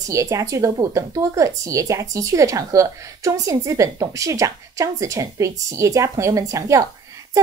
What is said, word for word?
企业家俱乐部等多个企业家集聚的场合，中信资本董事长张子晨对企业家朋友们强调，